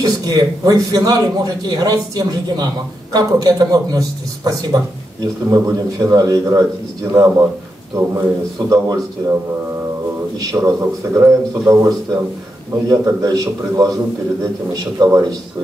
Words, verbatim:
Вы в финале можете играть с тем же «Динамо». Как вы к этому относитесь? Спасибо. Если мы будем в финале играть с «Динамо», то мы с удовольствием еще разок сыграем, с удовольствием. Но я тогда еще предложу перед этим еще товарищество.